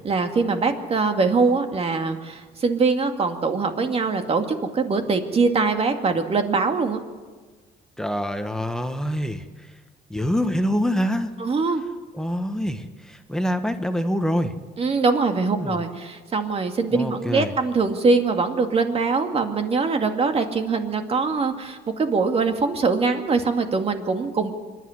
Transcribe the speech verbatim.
Là khi mà bác, ơ, về hưu á, là sinh viên á còn tụ họp với nhau là tổ chức một cái bữa tiệc chia tay bác và được lên báo luôn á. Trời ơi! Dữ vậy luôn á hả? Ờ. Ôi! Vậy là bác đã về hưu rồi? Ừm, đúng rồi, về hưu Ừm. rồi. Xong rồi sinh viên Ô vẫn ghé kê. thăm thường xuyên và vẫn được lên báo. Và mình nhớ là đợt đó đài truyền hình là có, ơ, một cái buổi, gọi là, phóng sự ngắn, rồi xong rồi tụi mình cũng cùng